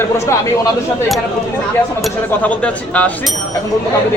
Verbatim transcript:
প্রশ্ন আমি ওনাদের সাথে এখানে প্রতিনিধি কি আছে ওনাদের সাথে কথা বলতে আসছি এখন বলবো